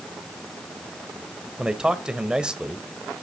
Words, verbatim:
When I talked to him nicely